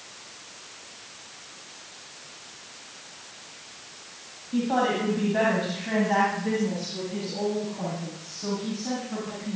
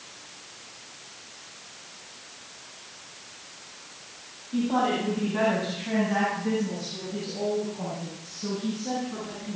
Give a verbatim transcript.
He thought it would be better to transact business with his old acquaintance, so he sent for Peppino.